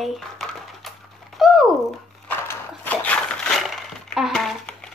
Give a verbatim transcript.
Ooh, what's this? Uh-huh.